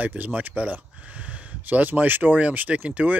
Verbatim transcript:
Life is much better. So that's my story. I'm sticking to it.